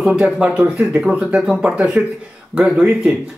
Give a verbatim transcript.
Sunteți mărturisiți, de cruz sunteți împărtășiți, găzduiți,